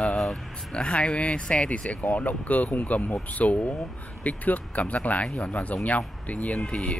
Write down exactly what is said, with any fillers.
Uh, hai xe thì sẽ có động cơ khung gầm hộp số, kích thước, cảm giác lái thì hoàn toàn giống nhau. Tuy nhiên thì